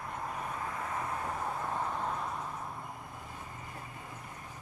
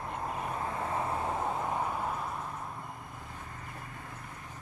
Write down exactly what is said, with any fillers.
(no speech)